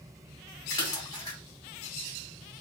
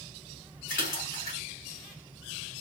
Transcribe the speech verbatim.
(no speech)